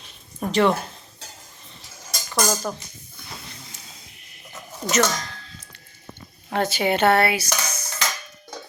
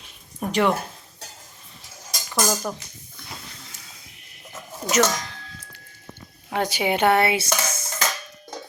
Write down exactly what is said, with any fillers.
જો ખોલો તો, જો આ છે રાઈસ,